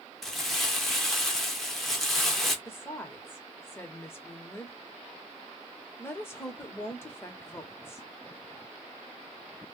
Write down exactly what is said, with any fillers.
"Besides," said Miss Winwood, "let us hope it won't affect votes."